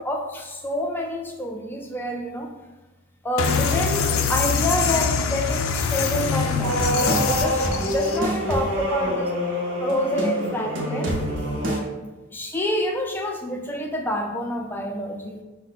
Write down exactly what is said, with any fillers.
of so many stories where you know uh, different ideas are getting stolen from them. Just now we talked about this Rosalind Franklin. She, you know, she was literally the backbone of biology.